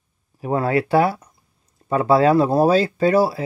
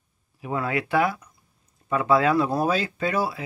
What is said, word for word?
Y bueno, ahí está, parpadeando como veis, pero